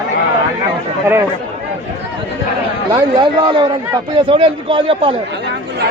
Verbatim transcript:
Line line రావాలి, ఎవరంటే తప్పు చేసేవాడు ఎందుకు కాల్ చెప్పాలి.